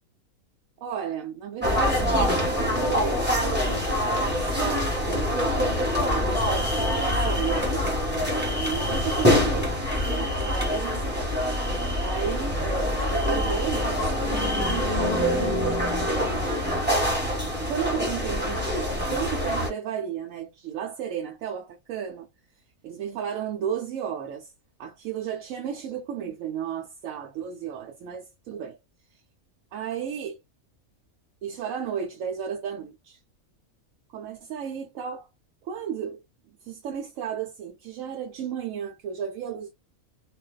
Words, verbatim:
Olha, na verdade, Olha, assim, dica, tá? Como garota, aí eu vou quando alguém perguntou quanto tempo levaria, né, de La Serena até o Atacama, eles me falaram doze horas. Aquilo já tinha mexido comigo. Falei, nossa, doze horas, mas tudo bem. Aí, isso era à noite, dez horas da noite. Começa a ir e tal. Quando você está na estrada assim, que já era de manhã, que eu já vi a luz